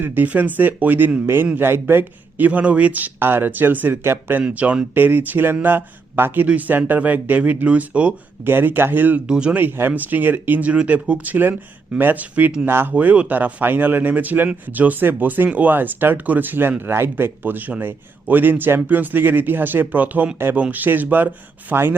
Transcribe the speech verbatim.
ডিফেন্সে ওই দিন মেইন রাইট ব্যাক ইভানোভিচ আর চেলসির ক্যাপ্টেন জন টেরি ছিলেন না। বাকি দুই সেন্টার ব্যাক ডেভিড লুইস ও গ্যারি কাহিল দুজনেই হ্যামস্ট্রিংয়ের ইনজুরিতে ভুগছিলেন। ম্যাচ ফিট না হয়েও তারা ফাইনালে নেমেছিলেন। জোসে বোসিংওয়া স্টার্ট করেছিলেন রাইট ব্যাক পজিশনে। ওই দিন চ্যাম্পিয়ন্স লিগের ইতিহাসে প্রথম এবং শেষবার ফাইনাল